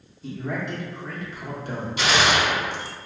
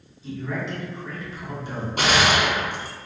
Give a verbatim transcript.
He erected a great carved dome.